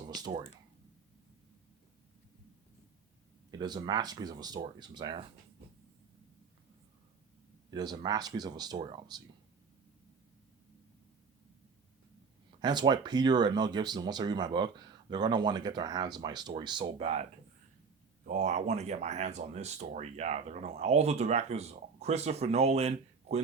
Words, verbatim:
of a story. It is a masterpiece of a story, you know what I'm saying? It is a masterpiece of a story, obviously. Hence why Peter and Mel Gibson, once they read my book, they're going to want to get their hands on my story so bad. Oh, I want to get my hands on this story. Yeah, they're going to, all the directors, Christopher Nolan,